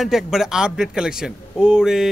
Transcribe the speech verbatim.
একবারে update collection ওরে